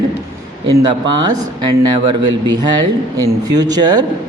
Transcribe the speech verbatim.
in the past and never will be held in future.